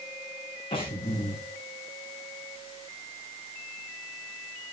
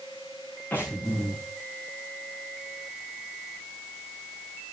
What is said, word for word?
(no speech)